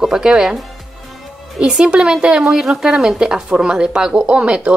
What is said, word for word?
para que vean. Y simplemente debemos irnos claramente a formas de pago o métodos